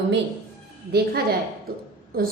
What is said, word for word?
में देखा जाए तो